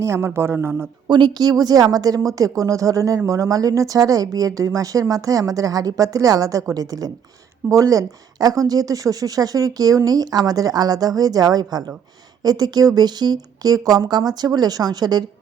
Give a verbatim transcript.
আমার বড় ননদ। উনি কি বুঝে আমাদের মধ্যে কোনো ধরনের মনোমালিন্য ছাড়াই বিয়ের দুই মাসের মাথায় আমাদের হাঁড়ি পাতিলে আলাদা করে দিলেন। বললেন, এখন যেহেতু শ্বশুর শাশুড়ি কেউ নেই, আমাদের আলাদা হয়ে যাওয়াই ভালো। এতে কেউ বেশি কেউ কম কামাচ্ছে বলে সংসারের